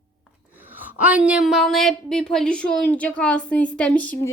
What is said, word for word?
Annem bana hep bir peluş oyuncak alsın istemişimdir.